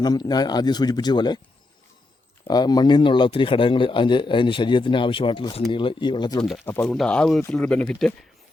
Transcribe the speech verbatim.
കാരണം ഞാൻ ആദ്യം സൂചിപ്പിച്ചതുപോലെ മണ്ണിൽ നിന്നുള്ള ഒത്തിരി ഘടകങ്ങൾ അതിൻ്റെ അതിൻ്റെ ശരീരത്തിന് ആവശ്യമായിട്ടുള്ള സംഗതികൾ ഈ വെള്ളത്തിലുണ്ട്. അപ്പോൾ അതുകൊണ്ട് ആ വിധത്തിലൊരു ബെനിഫിറ്റ്